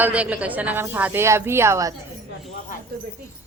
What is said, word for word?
देख लो कैसे ना खाते अभी आवत